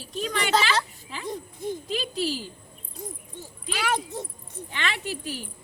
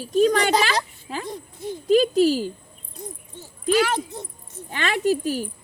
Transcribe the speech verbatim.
কি মা এটা? হ্যাঁ টিটি টিটি আয় টিটি